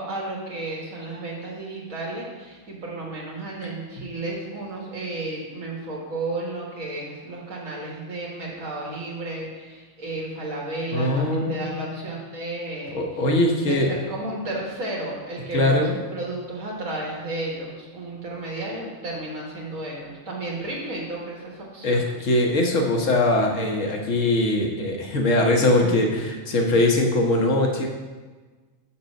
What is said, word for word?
A lo que son las ventas digitales, y por lo menos allá en Chile uno, eh, me enfoco en lo que es los canales de Mercado Libre, eh, Falabella, también te dan la opción de, O- Oye, es de ser que, como un tercero, el que vende sus claro, productos a través de ellos, un intermediario termina siendo ellos. También Ripley te ofrece esa opción. es que eso, pues, o sea, eh, aquí eh, me da risa porque siempre dicen como no, Chile